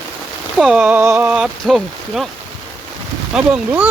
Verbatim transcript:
ปอดโถพี่น้องมาเบิ่งดู